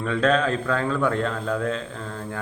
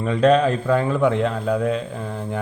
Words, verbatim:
നിങ്ങളുടെ അഭിപ്രായങ്ങൾ പറയാം. അല്ലാതെ ഞാൻ